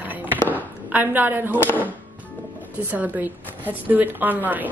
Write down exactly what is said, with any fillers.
time. I'm not at home to celebrate. Let's do it online.